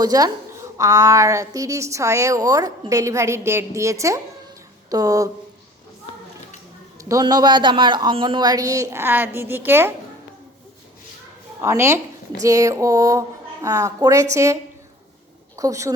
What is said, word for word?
ওজন আর তিরিশ ছয়ে ওর ডেলিভারি ডেট দিয়েছে। তো ধন্যবাদ আমার অঙ্গনওয়াড়ি দিদিকে অনেক, যে ও করেছে খুব সুন্দর।